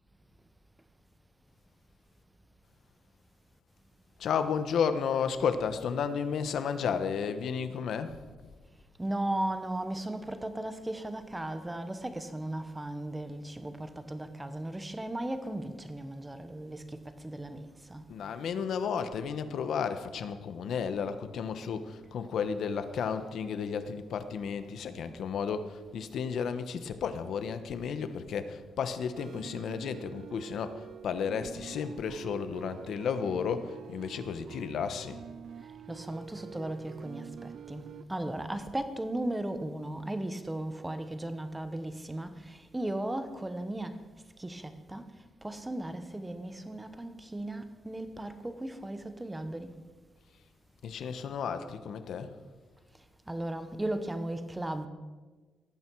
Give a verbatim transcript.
Ciao, buongiorno. Ascolta, sto andando in mensa a mangiare, vieni con me? No, no, mi sono portata la schiscia da casa. Lo sai che sono una fan del cibo portato da casa, non riuscirei mai a convincermi a mangiare le schifezze della mensa. No, almeno una volta, vieni a provare, facciamo comunella, raccontiamo su con quelli dell'accounting e degli altri dipartimenti, sai che è anche un modo di stringere amicizia, poi lavori anche meglio perché passi del tempo insieme alla gente con cui sennò parleresti sempre solo durante il lavoro, invece così ti rilassi. Lo so, ma tu sottovaluti alcuni aspetti. Allora, aspetto numero uno. Hai visto fuori che giornata bellissima? Io con la mia schiscetta posso andare a sedermi su una panchina nel parco qui fuori sotto gli alberi. E ce ne sono altri come te? Allora, io lo chiamo il club